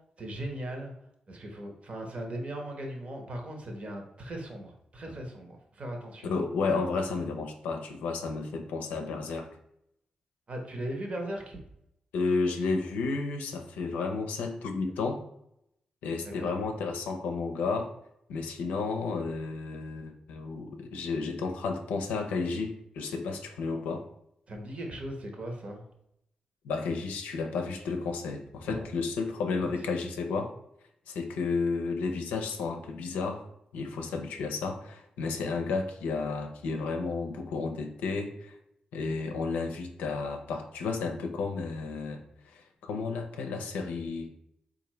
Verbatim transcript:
C'est génial parce que faut, enfin, c'est un des meilleurs mangas du moment. Par contre, ça devient très sombre, très très sombre. Faut faire attention. Euh, ouais, en vrai, ça me dérange pas, tu vois, ça me fait penser à Berserk. Ah, tu l'avais vu Berserk? Euh, je l'ai vu, ça fait vraiment sept ou huit ans, et c'était D'accord. vraiment intéressant comme manga, mais sinon, euh, euh, j'ai- j'étais en train de penser à Kaiji, je sais pas si tu connais ou pas. Ça me dit quelque chose, c'est quoi ça? Bah, Kaiji, si tu l'as pas vu, je te le conseille. En fait, le seul problème avec Kaiji, c'est quoi? C'est que les visages sont un peu bizarres, et il faut s'habituer à ça, mais c'est un gars qui a, qui est vraiment beaucoup entêté, et on l'invite à part, tu vois, c'est un peu comme, euh, comment on l'appelle la série?